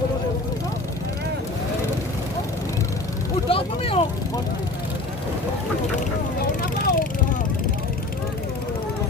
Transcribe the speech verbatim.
Udah apa nih?